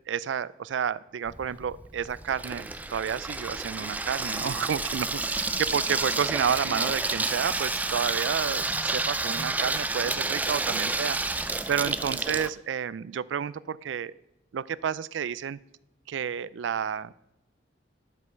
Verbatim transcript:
esa, o sea, digamos, por ejemplo, esa carne todavía siguió siendo una carne, ¿no? Como que no, que porque fue cocinado a la mano de quien sea, pues todavía sepa que una carne puede ser rica o también fea. Pero entonces, em, yo pregunto porque lo que pasa es que dicen que la